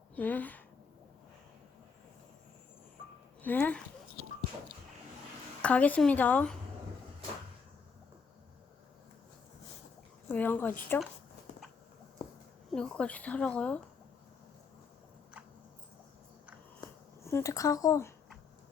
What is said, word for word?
ฮะ가겠습니다. 왜 안 가지죠? 이거까지 사라고요? 선택하고